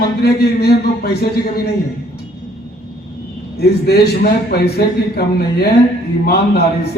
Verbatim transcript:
मंत्री की में तो पैसे की कमी नहीं है, इस देश में पैसे की कमी नहीं है, ईमानदारी से